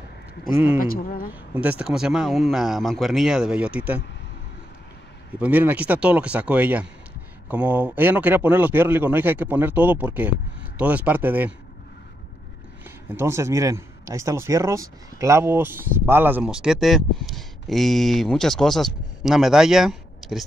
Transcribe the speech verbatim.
Un, un de este, ¿cómo se llama? Sí. Una mancuernilla de bellotita. Y pues miren, aquí está todo lo que sacó ella. Como ella no quería poner los fierros, le digo, no, hija, hay que poner todo porque todo es parte de. Entonces, miren, ahí están los fierros, clavos, balas de mosquete y muchas cosas. Una medalla